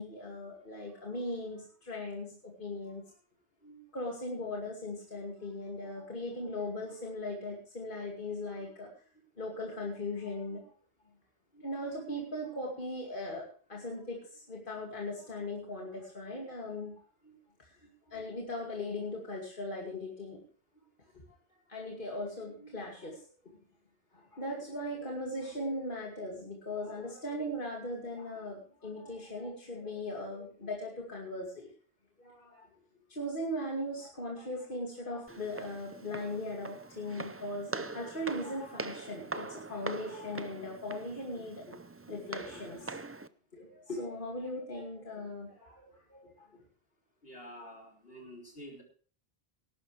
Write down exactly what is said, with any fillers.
uh, like uh, memes, trends, opinions, crossing borders instantly, and uh, creating global similar- similarities like uh, local confusion. And also, people copy uh, aesthetics without understanding context, right? Um, and without leading to cultural identity, and it also clashes. That's why conversation matters, because understanding rather than uh, imitation, it should be uh, better to converse it. Choosing values consciously instead of bl- uh, blindly adopting, because culture isn't fashion, it's a foundation, and a foundation need reflections. So, how do you think? Uh, Yeah, I mean, see,